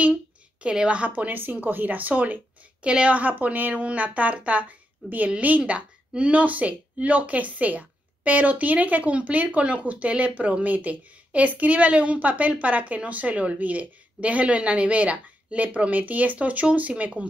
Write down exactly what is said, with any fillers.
que le vas a poner cinco girasoles, que le vas a poner una tarta bien linda, no sé, lo que sea, pero tiene que cumplir con lo que usted le promete. Escríbelo en un papel para que no se le olvide, déjelo en la nevera. Le prometí estos chun si me cumplió.